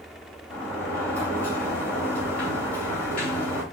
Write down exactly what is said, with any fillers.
(no speech)